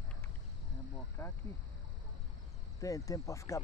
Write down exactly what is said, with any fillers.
Rebocar aqui. Tem tempo para ficar